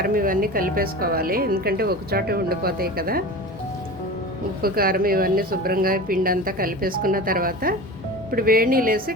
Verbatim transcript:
కారం ఇవన్నీ కలిపేసుకోవాలి, ఎందుకంటే ఒక చోటే ఉండిపోతాయి కదా. ఉప్పు కారం ఇవన్నీ శుభ్రంగా పిండి అంతా కలిపేసుకున్న తర్వాత ఇప్పుడు వేడి నీళ్ళు వేసి